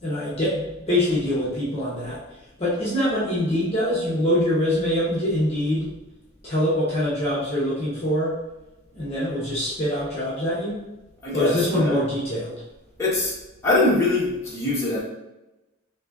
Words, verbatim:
and I de basically deal with people on that. But isn't that what Indeed does? You load your resume up into Indeed, tell it what kind of jobs you're looking for, and then it will just spit out jobs at you? I guess, or is this one more detailed? It's, I didn't really use it